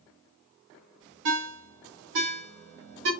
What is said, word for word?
(no speech)